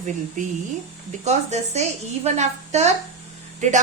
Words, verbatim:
will be, because they say even after